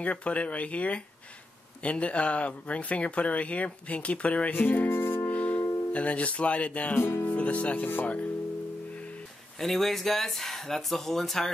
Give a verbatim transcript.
Finger, put it right here. And uh, ring finger, put it right here. Pinky, put it right here. And then just slide it down for the second part. Anyways, guys, that's the whole entire